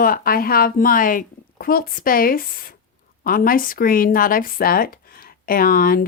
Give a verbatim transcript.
I have my quilt space on my screen that I've set, and